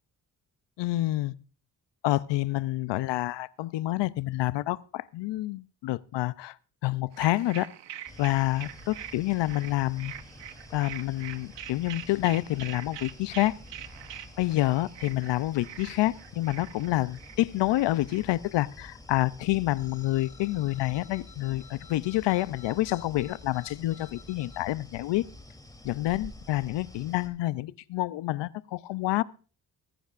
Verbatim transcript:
Ừm, ờ, thì mình, gọi là, công ty mới này thì mình làm đâu đó khoảng được, ờ, gần một tháng rồi đó. Và có, kiểu như là, mình làm, à, mình kiểu như, trước đây á thì mình làm ở một vị trí khác, bây giờ á thì mình làm ở vị trí khác nhưng mà nó cũng là tiếp nối ở vị trí trước đây. Tức là, à, khi mà m người cái người này á, nó người ở vị trí trước đây á, mình giải quyết xong công việc á là mình sẽ đưa cho vị trí hiện tại để mình giải quyết, dẫn đến là những cái kỹ năng hay là những cái chuyên môn của mình á nó cũng không quá